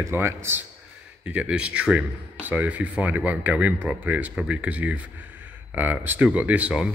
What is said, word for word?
headlights, you get this trim. So if you find it won't go in properly, it's probably because you've uh, still got this on,